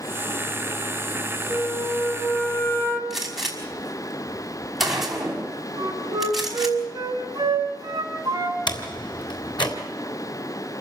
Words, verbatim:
(no speech)